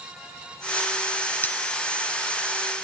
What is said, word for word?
(no speech)